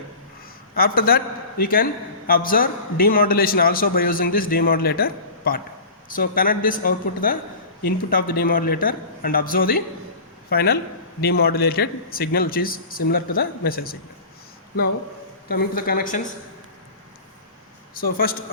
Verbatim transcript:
After that, we can observe demodulation also by using this demodulator part. So connect this output to the input of the demodulator and observe the final demodulated signal, which is similar to the message signal. Now coming to the connections. So first